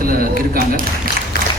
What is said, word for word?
இருக்காங்க.